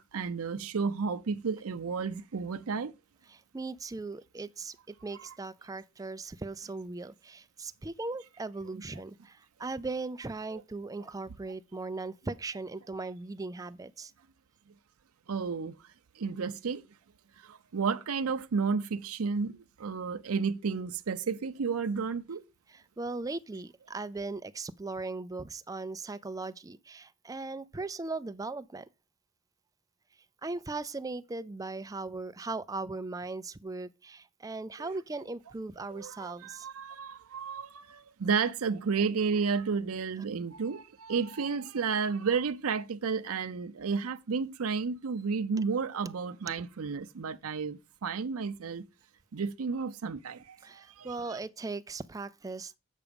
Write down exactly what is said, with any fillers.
and uh, show how people evolve over time. Me too. It's it makes the characters feel so real. Speaking of evolution, I've been trying to incorporate more nonfiction into my reading habits. Oh, interesting. What kind of non-fiction, uh, anything specific you are drawn to? Well, lately I've been exploring books on psychology and personal development. I'm fascinated by how our, how our minds work and how we can improve ourselves. That's a great area to delve into. It feels like very practical, and I have been trying to read more about mindfulness, but I find myself drifting off sometimes. Well, it takes practice.